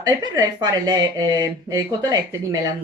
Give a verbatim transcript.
E per fare le eh, cotolette di melanzane